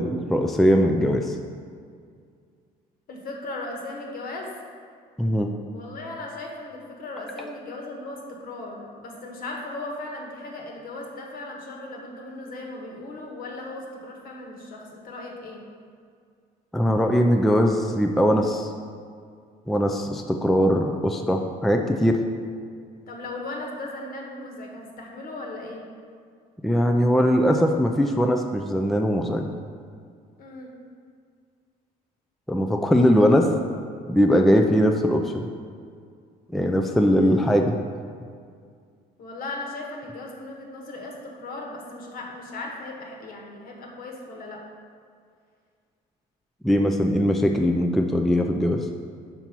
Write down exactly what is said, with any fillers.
الرئيسية من الجواز. الفكرة الرئيسية من الجواز. مهم. والله انا شايفه ان الفكره الرئيسيه من الجواز اللي هو استقرار، بس مش عارفه هو فعلا دي حاجه، الجواز ده فعلا شر لابد منه زي ما بيقولوا، ولا هو استقرار فعلا للشخص؟ انت رايك ايه؟ أنا رأيي إن الجواز يبقى ونس، ونس، استقرار، أسرة، حاجات كتير. طب لو الونس ده زنان ومزعج هتستحمله ولا ايه؟ يعني هو للأسف مفيش ونس مش زنان ومزعج. امم. لما فكل الونس بيبقى جاي فيه نفس الأوبشن، يعني نفس ال- الحاجة. والله انا شايفه ان الجواز من وجهه نظري إيه استقرار، بس مش غ... مش عارفه هيبقى يعني هيبقى كويس ولا لا. ليه مثلا؟ إيه المشاكل اللي ممكن تواجهها في الجواز؟